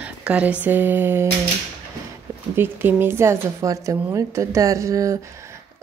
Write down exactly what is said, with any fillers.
care se victimizează foarte mult, dar